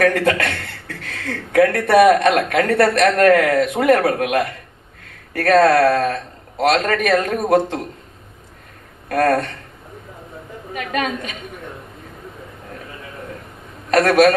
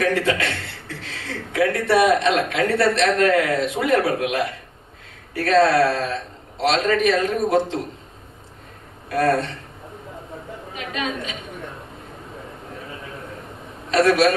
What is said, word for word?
ಖಂಡಿತ ಖಂಡಿತ ಅಲ್ಲ, ಖಂಡಿತ ಅಂದರೆ ಸುಳ್ಳು ಹೇಳ್ಬಾರ್ದಲ್ಲ. ಈಗ ಆಲ್ರೆಡಿ ಎಲ್ರಿಗೂ ಗೊತ್ತು ಅದು